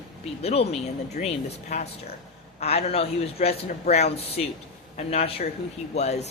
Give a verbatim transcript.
belittle me in the dream, this pastor. I don't know, he was dressed in a brown suit. I'm not sure who he was.